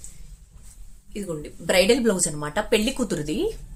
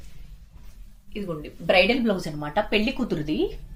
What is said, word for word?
ఇదిగోండి bridal blouse అనమాట, పెళ్లి కూతురుది.